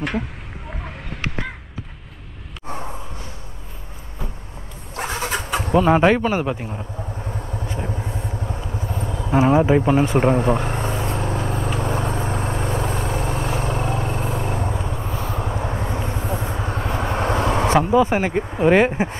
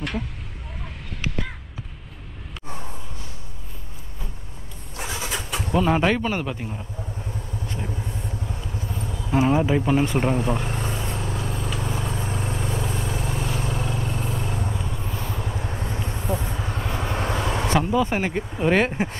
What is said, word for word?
Oke. Okay. இப்போ நான் drive பண்ணது பார்த்தீங்களா? சரி, நான் நல்லா ட்ரைவ் பண்ணேன்னு சொல்கிறாங்கப்பா. சந்தோஷம் எனக்கு ஒரே